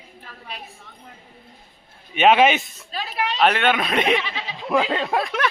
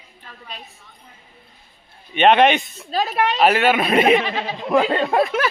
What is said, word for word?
ಯಾ guys, ಅಲ್ಲಿದಾರ ನೋಡಿ.